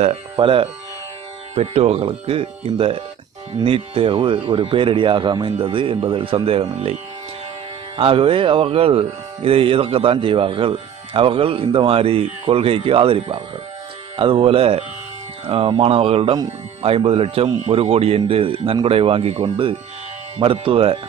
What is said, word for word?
பல பெற்றோர்களுக்கு இந்த நீட் தேர்வு ஒரு பேரிடியாக அமைந்தது என்பதில் சந்தேகமில்லை. ஆகவே அவர்கள் இதை எதிர்க்கத்தான் செய்வார்கள். அவர்கள் இந்த மாதிரி கொள்கைக்கு ஆதரிப்பார்கள். அதுபோல மாணவர்களிடம் ஐம்பது லட்சம் ஒரு கோடி என்று நன்கொடை வாங்கி கொண்டு மருத்துவ